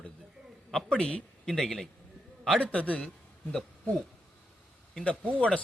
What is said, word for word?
சாப்பிடுது. அப்படி இந்த இலை. அடுத்தது இந்த பூ. இந்த பூவோட